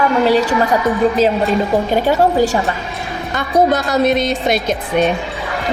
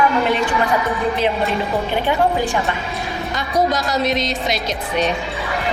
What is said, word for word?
Memilih cuma satu grup yang berdukung, kira-kira kamu pilih siapa? Aku bakal milih Stray Kids deh.